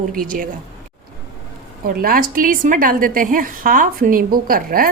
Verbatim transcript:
कीजिएगा। और लास्टली इसमें डाल देते हैं हाफ नींबू का रस।